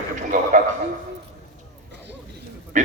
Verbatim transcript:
Punto empat.